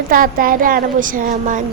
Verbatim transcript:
Tatay, ano po siya naman.